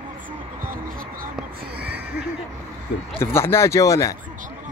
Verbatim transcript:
تفضحناش يا ولد.